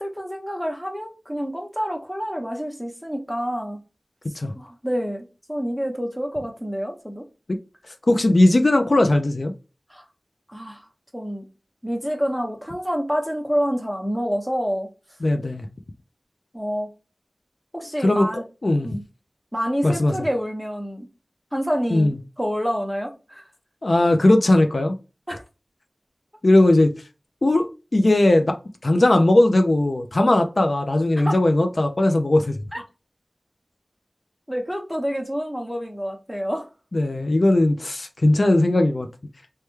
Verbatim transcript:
슬픈 생각을 하면 그냥 공짜로 콜라를 마실 수 있으니까. 그쵸. 아, 네, 전 이게 더 좋을 것 같은데요, 저도. 그 혹시 미지근한 콜라 잘 드세요? 아, 전 미지근하고 탄산 빠진 콜라는 잘 안 먹어서, 네네. 어, 혹시 그러면, 마, 꼭, 음, 음, 많이 슬프게 말씀하세요. 울면 탄산이 음, 더 올라오나요? 아, 그렇지 않을까요? 그리고 이제, 울, 이게, 나- 당장 안 먹어도 되고, 담아놨다가, 나중에 냉장고에 넣었다가 꺼내서 먹어도 되죠. 네, 그것도 되게 좋은 방법인 것 같아요. 네, 이거는 괜찮은 생각인 것 같은데.